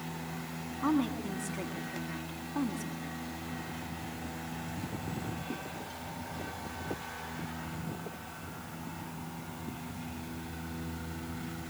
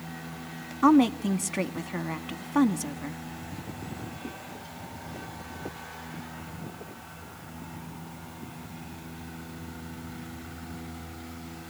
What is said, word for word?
I'll make things straight with her after the fun is over.